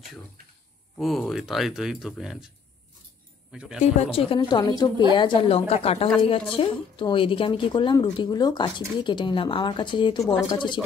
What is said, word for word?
ও তাই তো, এই তো পেঁয়াজ। দেখতেই পাচ্ছ এখানে টমেটো, পেঁয়াজ আর লঙ্কা কাটা হয়ে গেছে। তো এদিকে আমি কি করলাম, রুটিগুলো কাঁচি দিয়ে কেটে নিলাম। আমার কাছে যেহেতু বড় কাঁচি ছিল